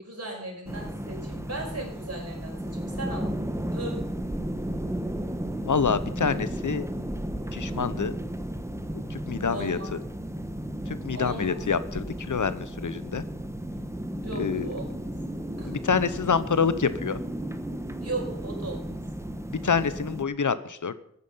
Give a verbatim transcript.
Kuzenlerinden seçeyim. Ben senin kuzenlerinden seçeyim. Sen al. Hı. Valla bir tanesi şişmandı. Tüp mide ameliyatı. Tüp mide ameliyatı yaptırdı kilo verme sürecinde. Yok, ee, bir tanesi zamparalık yapıyor. Yok, o da olmaz. Bir tanesinin boyu bir altmış dört.